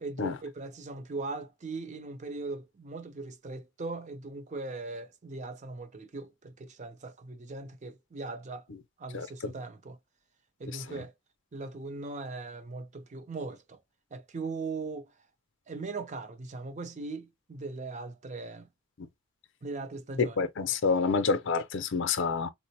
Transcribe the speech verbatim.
e Eh, dunque i prezzi sono più alti in un periodo molto più ristretto e dunque li alzano molto di più perché c'è un sacco più di gente che viaggia allo stesso certo, tempo e sì, sì. dunque l'autunno è molto più, molto, è più, è meno caro, diciamo così, delle altre, delle altre E poi stagioni. penso la maggior parte, insomma, sa